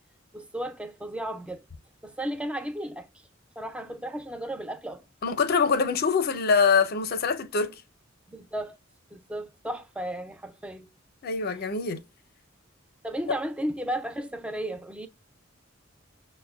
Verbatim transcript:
والصور كانت فظيعه بجد. بس أنا اللي كان عاجبني الاكل بصراحه، انا كنت رايحه عشان اجرب الاكل اكتر. من كتر ما كنا بنشوفه في ال- في المسلسلات التركي. بالظبط. بالظبط تحفه يعني حرفيا. ايوه جميل. طب انت عملت انت بقى في اخر سفريه قولي.